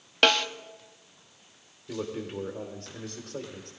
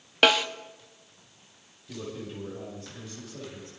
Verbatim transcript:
He looked into her eyes, and his excitement